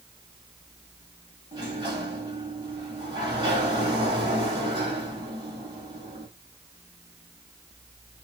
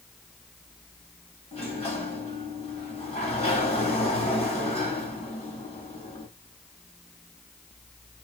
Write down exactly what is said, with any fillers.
(no speech)